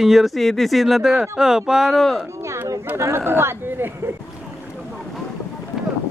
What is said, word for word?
Senior citizen lang tayo. Oh, paano?